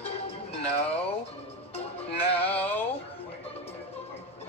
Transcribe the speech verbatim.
No. No.